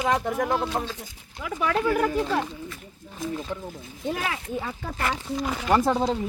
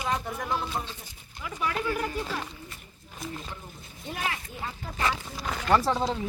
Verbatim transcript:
ಒಂದ್ ಸೈಡ್ ಬರೀ